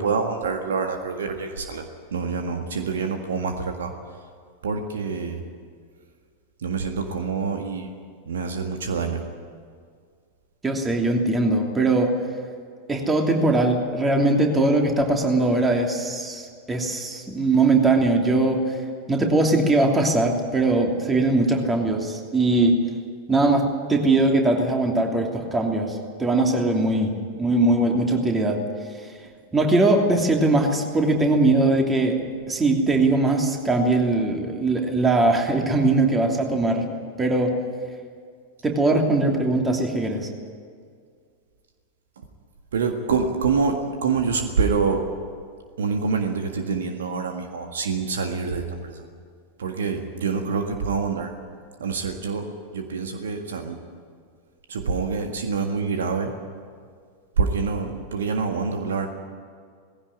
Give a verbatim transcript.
pueda aguantar, la verdad, creo que debería que sale. No, ya no, siento que ya no puedo más estar acá porque no me siento cómodo y me hace mucho daño. Yo sé, yo entiendo, pero es todo temporal. Realmente todo lo que está pasando ahora es, es momentáneo. Yo no te puedo decir qué va a pasar, pero se vienen muchos cambios. Y nada más te pido que trates de aguantar por estos cambios. Te van a ser de muy, muy, muy, mucha utilidad. No quiero decirte más porque tengo miedo de que si te digo más cambie el, la, el camino que vas a tomar. Pero te puedo responder preguntas si es que quieres. Pero ¿cómo, cómo, cómo yo supero un inconveniente que estoy teniendo ahora mismo sin salir de esta empresa? Porque yo no creo que pueda aguantar. A no ser yo, yo pienso que, o sea, supongo que si no es muy grave, ¿por qué no? Porque ya no aguanto, claro.